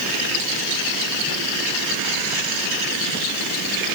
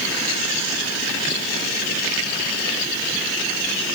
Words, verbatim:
(no speech)